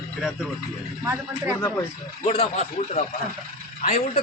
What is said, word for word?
त्र्याहत्तर वरती माझं पण त्र्याहत्तर. गोड दाखवा, उलट दाखवा. आई उलट